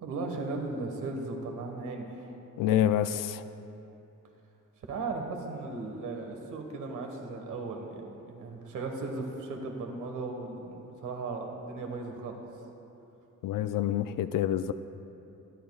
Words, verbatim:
والله شغال سيلز وطلعان عيني. ليه بس؟ مش عارف، حاسس ان ال- السوق كده ما عادش زي الاول يعني. يعني كنت شغال سيلز في شركه برمجه، وبصراحه الدنيا بايظه خالص. بايظة من ناحية ايه بالظبط؟